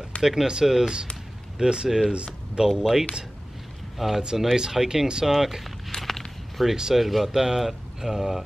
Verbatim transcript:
thicknesses. This is the Light. Uh, it's a nice hiking sock. Pretty excited about that. Uh,